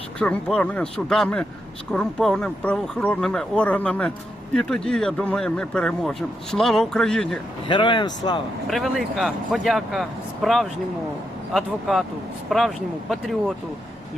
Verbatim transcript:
скорумпованими судами, скорумпованими правоохоронними органами. І тоді, я думаю, ми переможемо. Слава Україні! Героям слава! Превелика подяка справжньому адвокату, справжньому патріоту,